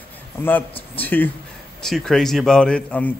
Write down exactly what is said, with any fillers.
I'm not too too crazy about it. I'm